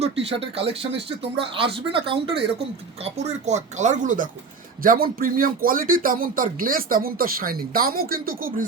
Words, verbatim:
টি শার্টের কালেকশন এসছে, তোমরা আসবে না কাউন্টারে, এরকম কাপড়ের কালারগুলো দেখো, যেমন প্রিমিয়াম কোয়ালিটি তেমন তার গ্লেজ তেমন তার শাইনিং, দামও কিন্তু খুব